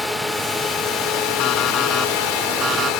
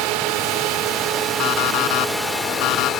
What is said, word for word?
(no speech)